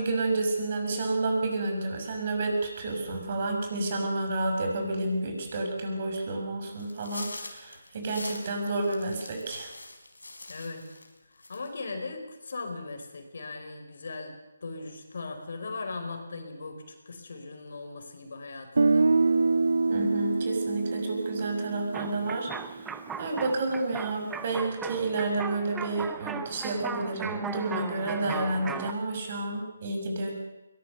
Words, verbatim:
Bir gün öncesinden, nişanımdan bir gün önce mesela nöbet tutuyorsun falan ki nişanımı rahat yapabileyim, bir üç dört gün boşluğum olsun falan. E gerçekten zor bir meslek. Evet. Ama gene de kutsal bir meslek, yani güzel doyurucu tarafları da var, anlattığın gibi o küçük kız çocuğunun olması gibi hayatında. Hı hı, kesinlikle çok güzel tarafları da var. Ay bakalım ya, belki ileride böyle bir yurt dışı yapabilirim. Duruma göre değerlendireceğim ama şu an iyi gidiyor.